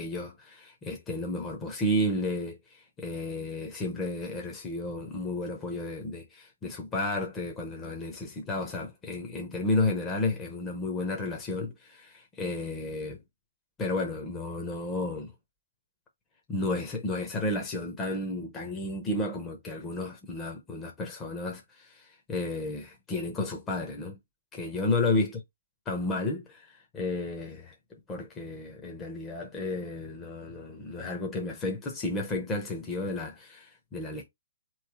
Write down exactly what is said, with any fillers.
ellos estén lo mejor posible. Eh, siempre he recibido muy buen apoyo de, de- de su parte cuando lo he necesitado. O sea, en, en términos generales es una muy buena relación. Eh, pero bueno, no, no. No es, no es esa relación tan, tan íntima como que algunos, una- unas personas eh, tienen con sus padres, ¿no? Que yo no lo he visto tan mal, eh, porque en realidad eh, no, no- no es algo que me afecta, sí me afecta el sentido de la, de la ley.